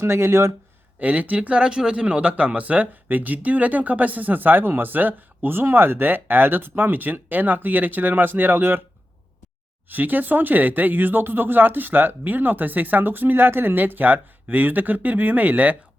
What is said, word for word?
kısmında geliyor. Elektrikli araç üretimine odaklanması ve ciddi üretim kapasitesine sahip olması uzun vadede elde tutmam için en haklı gerekçelerim arasında yer alıyor. Şirket son çeyrekte yüzde otuz dokuz artışla bir nokta seksen dokuz milyar T L net kar ve yüzde kırk bir büyüme ile